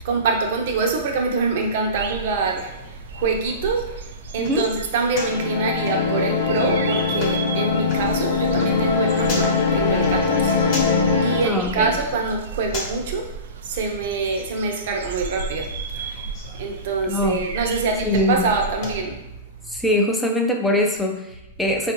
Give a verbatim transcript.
comparto contigo eso porque a mí también me encanta jugar jueguitos, entonces uh-huh. también me inclinaría por el Pro, porque en mi caso yo también tengo el normal, tengo el catorce, y en oh, mi okay. caso cuando juego mucho se me, se me descarga muy rápido, entonces oh, no sé si a ti sí. te pasaba también. Sí, justamente por eso. Eh,